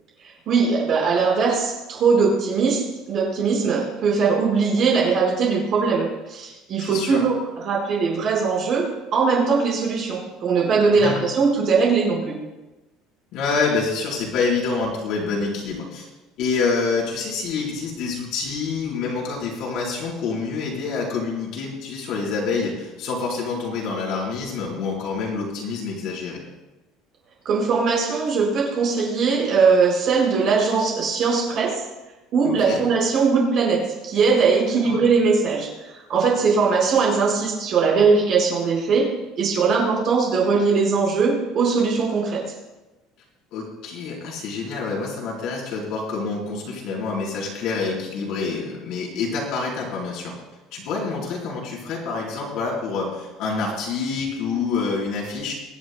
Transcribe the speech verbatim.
Oui, bah, à l'inverse, trop d'optimisme d'optimisme peut faire oublier la gravité du problème. Il C'est faut sûr. toujours rappeler les vrais enjeux en même temps que les solutions, pour ne pas donner Mmh. l'impression que tout est réglé non plus. Ouais, bah, c'est sûr, c'est pas évident, hein, de trouver le bon équilibre. Et heu, tu sais s'il existe des outils ou même encore des formations pour mieux aider à communiquer, tu sais, sur les abeilles, sans forcément tomber dans l'alarmisme ou encore même l'optimisme exagéré? Comme formation, je peux te conseiller euh, celle de l'agence Science Presse ou la OK. fondation Good Planet, qui aide à Ah équilibrer ouais. les messages. En fait, ces formations, elles insistent sur la vérification des faits et sur l'importance de relier les enjeux aux solutions concrètes. OK. Ah, c'est génial, ouais, moi ça m'intéresse, tu vas de voir comment on construit finalement un message clair et équilibré, heu, mais étape par étape, hein, bien sûr. Tu pourrais me montrer comment tu ferais, par exemple, voilà, pour, heu, un article ou, heu, une affiche?